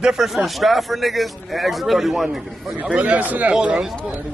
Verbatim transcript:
Difference from Stratford niggas and Exit thirty-one niggas. Bro,